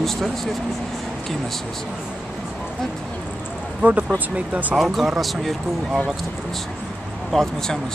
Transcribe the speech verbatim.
História você fica կինասես։ Որ դպրոցում եք դասավանդում։ Հաղորդաշարում երկու ավագ դպրոց։ Պատմության